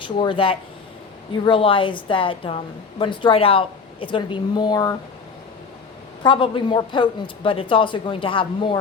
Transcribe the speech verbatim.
sure that you realize that um, when it's dried out, it's going to be more, probably more potent, but it's also going to have more